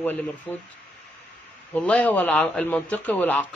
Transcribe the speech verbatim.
هو اللي مرفوض؟ والله هو المنطقي والعقل